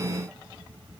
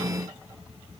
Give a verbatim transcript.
(no speech)